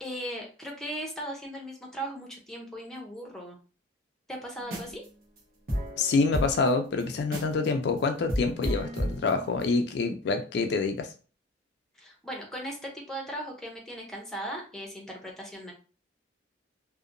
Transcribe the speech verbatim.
Eh, creo que he estado haciendo el mismo trabajo mucho tiempo y me aburro. ¿Te ha pasado algo así? Sí, me ha pasado, pero quizás no tanto tiempo. ¿Cuánto tiempo llevas tú en tu trabajo y qué, a qué te dedicas? Bueno, con este tipo de trabajo que me tiene cansada es interpretación